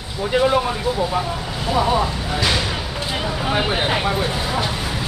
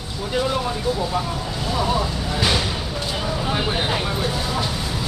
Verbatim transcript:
我这个弄我你给我吧。好啊好啊。卖贵点，卖贵。